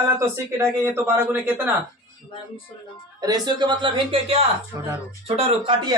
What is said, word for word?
तो सीख रखेंगे तो बारह गुने कितना, रेशियो का मतलब हिंट के क्या, छोटा रूप। छोटा रूप काटिए।